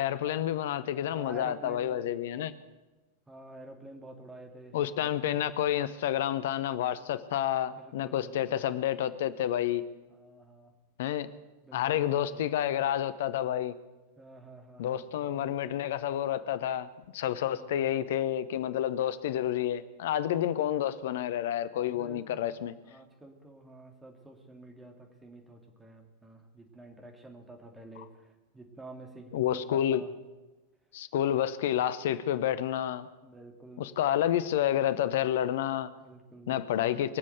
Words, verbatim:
Airplane भी बनाते, कितना हाँ मजा आता भाई एरोप्लेन वैसे भी, है ना। हाँ एरोप्लेन बहुत उड़ाए थे। उस टाइम पे ना कोई इंस्टाग्राम था, ना व्हाट्सएप था, ना बिल्कुल कोई बिल्कुल। स्टेटस अपडेट होते थे भाई। हाँ हाँ। हैं। हर बिल्कुल एक बिल्कुल। दोस्ती का एक राज होता था भाई। हाँ हाँ हाँ हाँ दोस्तों में मर मिटने का सब वो रहता था। सब सोचते बिल्कुल। यही थे कि मतलब दोस्ती जरूरी है। आज के दिन कौन दोस्त बनाए रह रहा है यार, कोई वो नहीं कर रहा बिल्कुल। इसमें। आजकल तो हाँ सब सोशल मीडिया तक सीमित हो चुका है अपना, जितना इंटरेक्शन होता था पहले, जितना हमें सीखने को वो मिलता था। स्कूल स्कूल बस की लास्ट सीट पे बैठना, बिल्कुल उसका अलग ही स्वैग रहता था यार, लड़ना। बिल्कुल ना बिल्कुल। पढ़ाई की